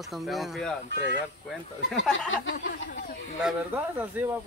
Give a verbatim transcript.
Tengo que ir a entregar cuentas. La verdad es así, va.